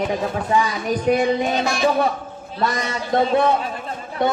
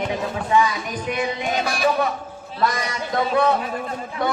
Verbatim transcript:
Nagpapasa ni Sir ni Magdugo. Magdugo.